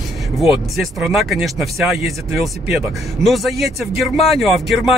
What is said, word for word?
Вот, здесь страна, конечно, вся ездит на велосипедах. Но заедьте в Германию, а в Германии